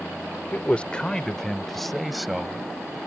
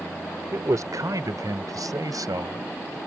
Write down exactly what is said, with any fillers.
It was kind of him to say so.